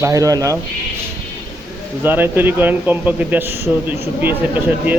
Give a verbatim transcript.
বাইর হয় না। যারাই তৈরি করেন কমপক্ষে দেড়শো দুইশো পিএসের প্রেশার দিয়ে